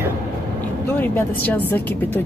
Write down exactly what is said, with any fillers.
И то, ребята, сейчас закипяточу.